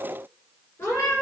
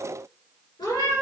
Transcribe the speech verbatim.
(no speech)